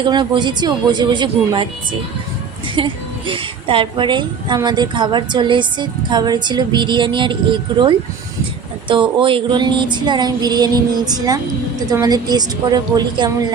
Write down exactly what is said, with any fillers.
আমরা বসেছি, ও বসে বসে ঘুমাচ্ছে। তারপরে আমাদের খাবার চলে এসেছে। খাবারে ছিল বিরিয়ানি আর এগ রোল। তো ও এগ রোল নিয়েছিল আর আমি বিরিয়ানি নিয়েছিলাম। তো তোমাদের টেস্ট করে বলি কেমন